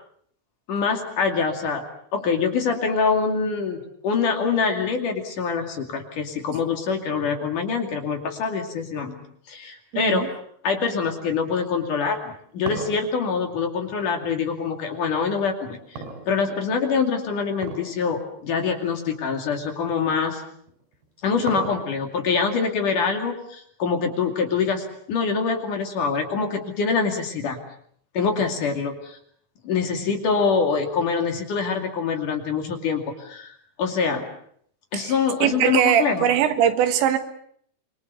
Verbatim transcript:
más allá, o sea, ok, yo quizás tenga un, una, una leve adicción al azúcar, que si como dulce hoy quiero volver por mañana y quiero comer pasado y así sucesivamente. Pero Ujú. hay personas que no pueden controlarlo. Yo de cierto modo puedo controlarlo y digo como que, bueno, hoy no voy a comer. Pero las personas que tienen un trastorno alimenticio ya diagnosticado, o sea, eso es como más, es mucho más complejo, porque ya no tiene que ver algo como que tú, que tú digas, no, yo no voy a comer eso ahora. Es como que tú tienes la necesidad, tengo que hacerlo, necesito eh, comer o necesito dejar de comer durante mucho tiempo. O sea, es un, es Sí, un tema porque, complejo. por ejemplo, hay personas